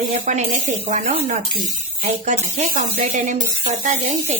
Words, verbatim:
અહીંયા પણ એને શેકવાનો નથી. આ એક જ છે, કમ્પ્લીટ એને મિક્સ કરતા જઈને